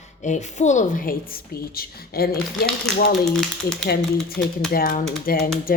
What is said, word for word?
uh, full of hate speech. And if Yanky Wally it can be taken down, then